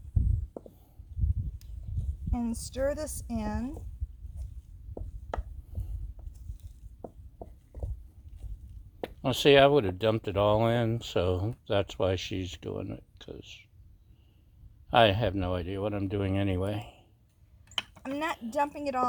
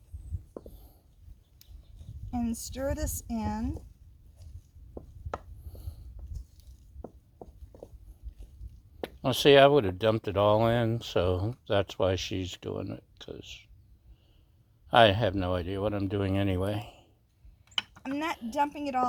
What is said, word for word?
and stir this in. Well, see, I would have dumped it all in, so that's why she's doing it, because I have no idea what I'm doing anyway. I'm not dumping it all